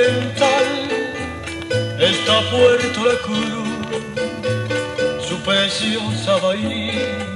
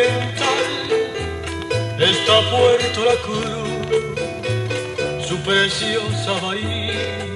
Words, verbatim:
Está Puerto La Cruz, su preciosa bahía.